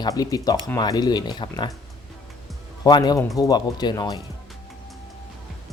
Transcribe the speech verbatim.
ครับรีบติดต่อเข้ามาได้เลยนะครับนะเพราะว่าเนื้อผงทูบพบเจอน้อย